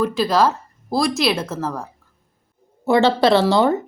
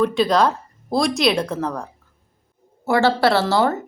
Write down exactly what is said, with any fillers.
ഊറ്റുകാർ, ഊറ്റിയെടുക്കുന്നവർ. ഒടപ്പിറന്നോൾ,